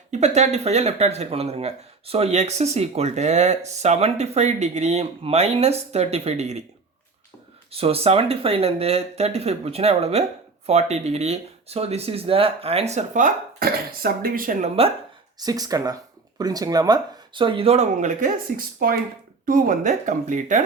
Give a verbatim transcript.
இப்போ தேர்ட்டி ஃபைவை left hand side கொண்டு வந்துருங்க. So X is equal to seventy five degree minus thirty five degree. So seventy ஃபைவ்லேருந்து thirty five போச்சுன்னா எவ்வளவு? Forty degree. So this is the answer for subdivision number six Kanna. புரிஞ்சுங்களாமா? So இதோட உங்களுக்கு six point two வந்து completed.